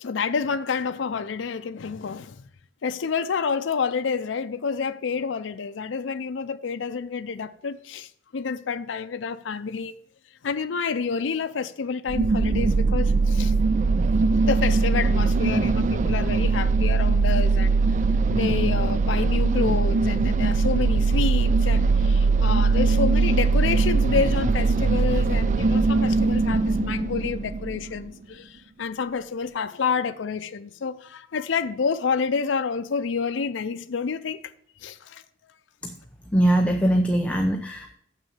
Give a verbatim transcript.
So that is one kind of a holiday I can think of. Festivals are also holidays, right? Because they are paid holidays. That is when, you know, the pay doesn't get deducted. We can spend time with our family. And you know, I really love festival time holidays because the festive atmosphere, you know, people are very happy around us, and they uh, buy new clothes, and then there are so many sweets, and uh, there's so many decorations based on festivals. And you know, some festivals have this mango leaf decorations, and some festivals have flower decorations. So it's like those holidays are also really nice, don't you think? Yeah, definitely. And